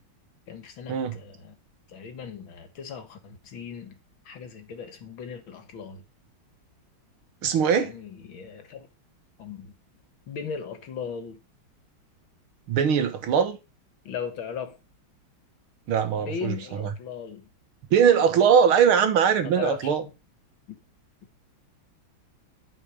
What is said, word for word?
كان في سنة اه. آه، تقريبا آه، تسعة وخمسين، حاجة زي كده، اسمه بين الأطلال. اسمه ايه؟ يعني آه، ف- بين الأطلال، بني الاطلال؟ لو تعرف. لا ما اعرفوش بين بصراحه. الأطلال. بين الاطلال، ايوه يا عم عارف ما بين تعرفش؟ الاطلال.